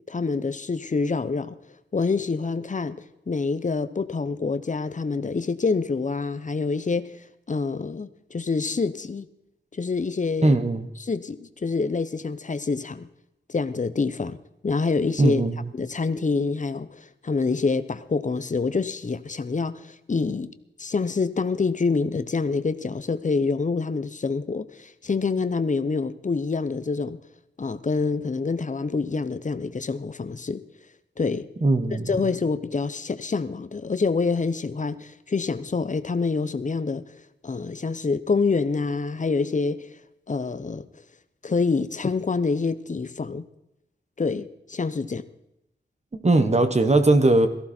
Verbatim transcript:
他们的市区绕绕。我很喜欢看每一个不同国家他们的一些建筑啊，还有一些呃，就是市集，就是一些市集，嗯、就是类似像菜市场这样子的地方，然后还有一些他们的餐厅，嗯、还有他们的一些百货公司，我就想想要以像是当地居民的这样的一个角色，可以融入他们的生活，先看看他们有没有不一样的这种呃，跟可能跟台湾不一样的这样的一个生活方式。对，嗯，这会是我比较向向往的，而且我也很喜欢去享受，哎，他们有什么样的呃，像是公园啊，还有一些呃可以参观的一些地方，对，像是这样。嗯，了解，那真的